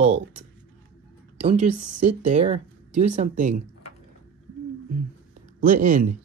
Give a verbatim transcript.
Bolt. Don't just sit there. Do something. Litten,